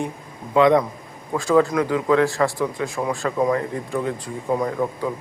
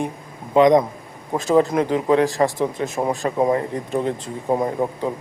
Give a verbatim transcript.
বাদাম কোষ্ঠকাঠিন্য দূর করে, শ্বাসতন্ত্রের সমস্যা কমায়, হৃদরোগের ঝুঁকি কমায়, রক্ত